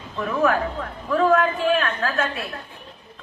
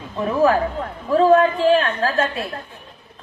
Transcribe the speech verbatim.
गुरुवार गुरुवारचे अन्न जाते